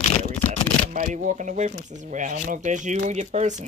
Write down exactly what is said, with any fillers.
Aries, I see somebody walking away from this way. I don't know if that's you or your person.